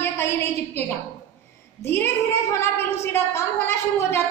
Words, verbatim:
ये कहीं नहीं चिपकेगा। धीरे धीरे जो है ना पेलुसिडा कम होना शुरू हो जाता